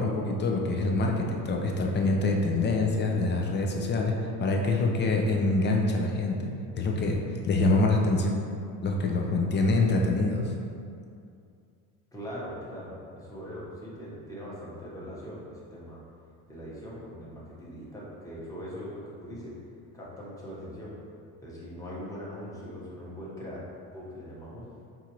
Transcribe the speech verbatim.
un poquito lo que es el marketing, tengo que estar pendiente de tendencias, de las redes sociales, para ver qué es lo que engancha a la gente, qué es lo que les llama más la atención, los que los mantienen entretenidos. Claro, claro. Eso eh, sí tiene, tiene bastante relación ese tema de la edición con el marketing digital, porque de hecho eso es lo que tú dices, capta mucho la atención. Pero si no hay un buen anuncio, si no hay un buen creativo que le llamamos,